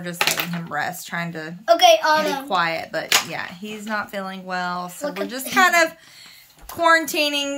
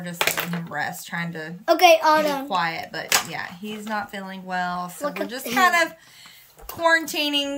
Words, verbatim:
just letting him rest, trying to okay, be quiet. But yeah, he's not feeling well, so we're just kind of quarantining